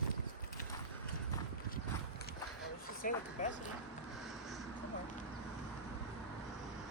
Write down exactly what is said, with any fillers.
Let's just say the capacity.